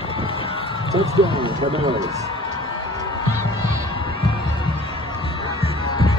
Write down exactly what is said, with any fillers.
Touchdown, Cardinals.